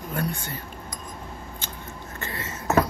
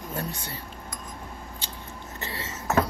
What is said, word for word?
Let me see. Okay.